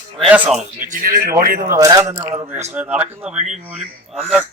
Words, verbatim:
പ്രയാസമാണ്. Material load ചെയ്തുകൊണ്ട് വരാൻ തന്നെ വളരെ പ്രയാസമാണ്. നടക്കുന്ന വഴി പോലും നല്ല